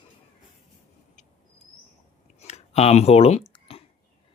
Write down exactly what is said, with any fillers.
ആം ഹോളും